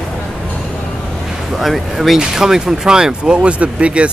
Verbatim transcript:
I mean, I mean, coming from Triumph, what was the biggest